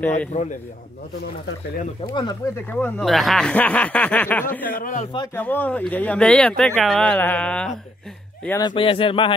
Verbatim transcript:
Sí. Prole, viejo. Nosotros no vamos a estar peleando. Que vos no, puede que vos no. Que vos te agarró el alfaque a vos y de ahí a mí. De ahí a usted, cabal. Y ya no podía hacer más.